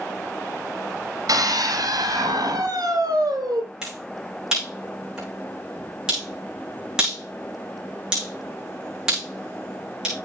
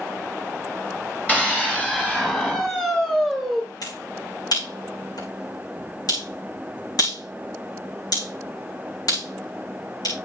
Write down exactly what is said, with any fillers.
(no speech)